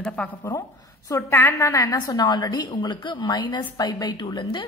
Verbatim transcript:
இத பார்க்க போறோம். சோ tan நான் என்ன சொன்ன ஆல்ரெடி உங்களுக்கு minus pi by two ல இருந்து